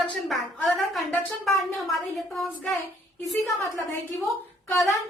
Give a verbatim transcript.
Conduction band. और अगर conduction band में हमारे इलेक्ट्रॉन्स गए, इसी का मतलब है कि वो करंट